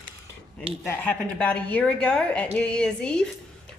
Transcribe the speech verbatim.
And that happened about a year ago at New Year's Eve.